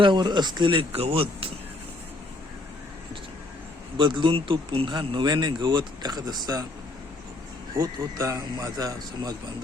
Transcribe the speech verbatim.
वर असलेले गवत बदलून तो पुन्हा नव्याने गवत टाकत असा होत होता माझा समाज बांधव.